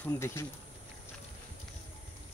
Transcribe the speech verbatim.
देखील